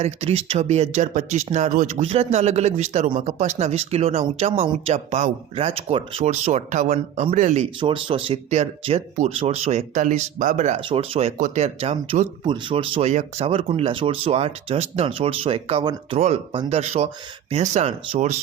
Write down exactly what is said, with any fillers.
તારીખ ત્રીસ છ બે હજાર પચીસના રોજ ગુજરાતના અલગ અલગ વિસ્તારોમાં કપાસના વીસ કિલોના ઊંચામાં ઊંચા ભાવ રાજકોટ સોળસો અઠ્ઠાવન, અમરેલી સોળસો સિત્તેર, જેતપુર સોળસો એકતાલીસ, બાબરા સોળસો એકોતેર, જામજોધપુર સોળસો એક, સાવરકુંડલા સોળસો આઠ, જસદણ સોળસો એકાવન, ધ્રોલ પંદરસો, ભેંસાણ સોળસો